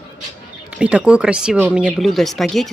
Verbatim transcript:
И такое красивое у меня блюдо спагетти